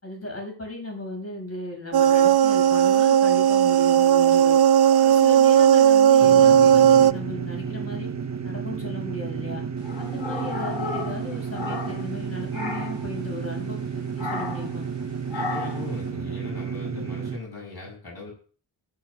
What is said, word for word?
அதுதான் அதுபடி நம்ம வந்து இந்த நம்ம நெனச்சு அது பண்ணோம்னா, அது கண்டிப்பா முடியும் அப்படின்றது. ஒரு சில நேரங்கள்ல வந்து எல்லாமே வந்து நம்ம நெனைக்கிற மாரி நடக்கும்னு சொல்ல முடியாது இல்லையா? அந்த மாரி ஏதாவது ஏதாவது ஒரு சமயத்துல இந்த மாரி நடக்க முடியாம போயிருந்த ஒரு அனுபவத்த பத்தி சொல்ல முடியுமா? நெறையாவும் இருக்குங்க. ஏன்னா நம்ம இந்த மனுஷங்க தான் யாரும் கடவுள்